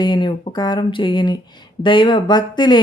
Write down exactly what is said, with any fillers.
చేయని ఉపకారం చేయని దైవ భక్తి లేని